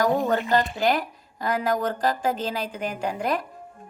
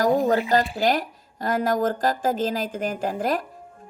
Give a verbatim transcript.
ನಾವು ವರ್ಕ್ ಆಗ್ತದೆ ನಾವು ವರ್ಕ್ ಆಗ್ತಾಗ ಏನಾಯ್ತದೆ ಅಂತಂದರೆ